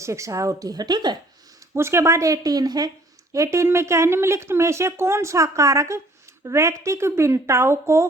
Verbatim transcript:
शिक्षा होती है, ठीक है। उसके बाद एटीन है, एटीन में क्या है, निम्नलिखित में से कौन सा कारक व्यक्ति की भिन्नताओं को